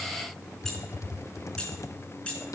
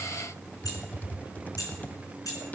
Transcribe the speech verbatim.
(no speech)